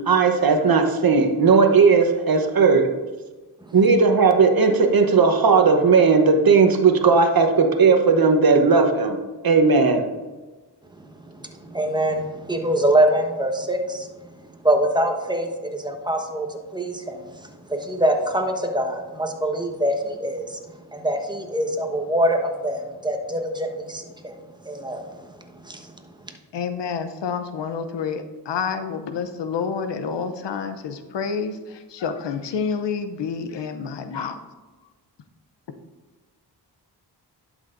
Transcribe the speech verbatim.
eyes has not seen, nor ears has heard, neither have it entered into the heart of man the things which God has prepared for them that love him. Amen. Amen. Hebrews eleven, verse six. But without faith it is impossible to please him. For he that cometh to God must believe that he is, and that he is a rewarder of them that diligently seek him. Amen. Amen. Psalms one oh three. I will bless the Lord at all times. His praise shall continually be in my mouth.